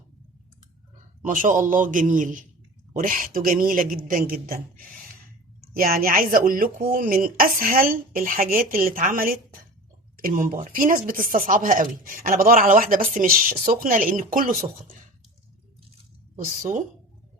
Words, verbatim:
ما شاء الله جميل وريحته جميلة جدا جدا. يعني عايزة اقول لكم من اسهل الحاجات اللي اتعملت الممبار. في ناس بتستصعبها قوي، انا بدور على واحدة بس مش سخنة لان كله سخن. بصوا